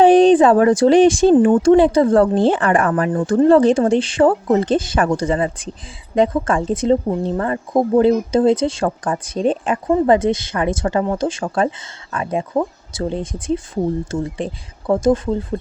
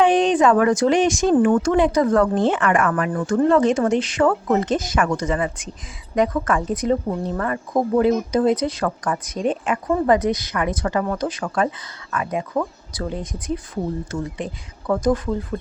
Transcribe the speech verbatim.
Guys আবারও চলে এসেছি নতুন একটা ব্লগ নিয়ে। আর আমার নতুন ব্লগে তোমাদের সকলকে স্বাগত জানাচ্ছি। দেখো কালকে ছিল পূর্ণিমা আর খুব ভোরে উঠতে হয়েছে সব কাজ সেরে। এখন বাজে সাড়ে ছটা মতো সকাল। আর দেখো চলে এসেছি ফুল তুলতে। কত ফুল ফুটে